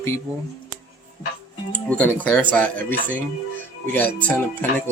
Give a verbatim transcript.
people. We're going to clarify everything. We got Ten of Pentacles.